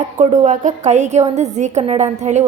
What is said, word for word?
ಕೊಡುವಾಗ ಕೈಗೆ ಒಂದು ಜೀ ಕನ್ನಡ ಅಂತ ಹೇಳಿ